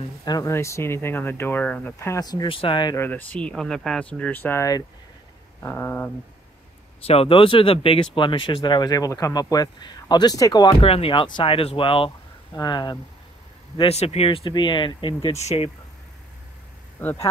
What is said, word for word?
I don't really see anything on the door on the passenger side or the seat on the passenger side. Um, so those are the biggest blemishes that I was able to come up with. I'll just take a walk around the outside as well. Um, this appears to be in, in good shape. The